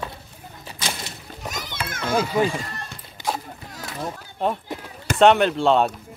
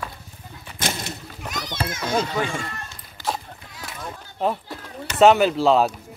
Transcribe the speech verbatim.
Oh, Samuel Vlog.